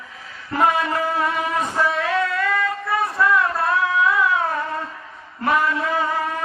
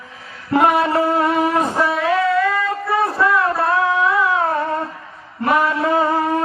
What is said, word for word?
माणूस एक साधा माणूस